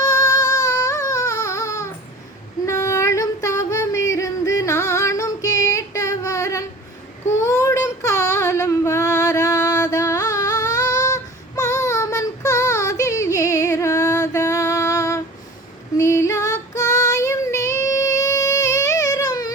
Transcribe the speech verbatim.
நாளும் தவமிருந்து நானும் கேட்ட வரன் கூடும் காலம் வாராதா? மாமன் காதில் ஏறாதா? நிலா